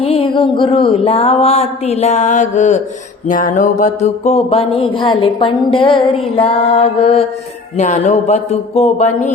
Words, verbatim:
घुंगरू लावा तिला ग, ज्ञानोबा तुकोबा निघाले पंढरीला ग, ज्ञानोबा तुकोबा